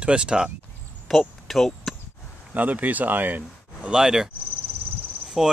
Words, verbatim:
twist top, pop top, another piece of iron, a lighter,